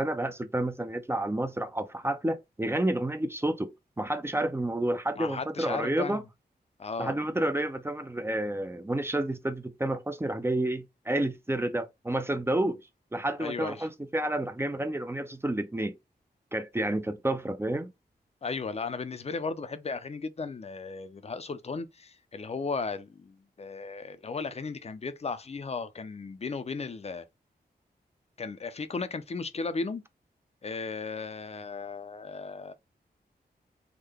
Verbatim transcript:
أنا بأسل فاهم مثلًا يطلع على المسرح أو في حفلة يغني الأغنية دي بصوته، ما حدش عارف الموضوع لحد ما من فترة حدش عارف قريبة فعلًا. لحد آه. من فترة قريبة تامر آآ منى الشاذلي استضيفت تامر حسني راح جاي إيه، قال السر ده وما صدقوش، لحد ما أيوه، تامر أيوه. حسني فعلًا راح جاي مغني الأغنية بصوته الاتنين، كانت يعني كانت طفرة فاهم؟ أيوه، لأ أنا بالنسبة لي برضه باحب أغاني جدًا آه، لبهاء سلطان، اللي هو ال اللي هو الأغاني اللي كان بيطلع فيها كان بينه وبين ال كان في كنا كان في مشكلة بينه آآ